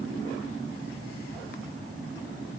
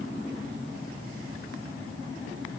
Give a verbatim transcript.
(no speech)